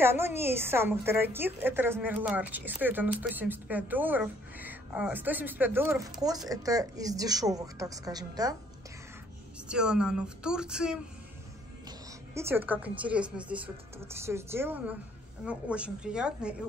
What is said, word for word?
Оно не из самых дорогих, это размер large, и стоит оно сто семьдесят пять долларов. сто семьдесят пять долларов кос, это из дешевых, так скажем, да. Сделано оно в Турции. Видите, вот как интересно здесь вот это вот все сделано. Оно очень приятное и